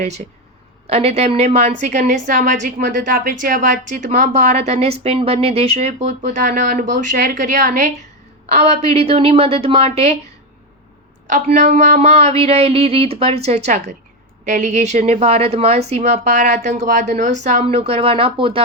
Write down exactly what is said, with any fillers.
છે અને તેમને માનસિક અને સામાજિક મદદ આપે છે. આ વાતચીતમાં ભારત અને સ્પેન બંને દેશોએ પોતપોતાના અનુભવ શેર કર્યા અને આવા પીડિતોની મદદ માટે અપનાવવામાં આવી રહેલી રીત પર ચર્ચા કરી. ડેલિગેશને ભારતમાં સીમા પાર આતંકવાદનો સામનો કરવાના પોતાના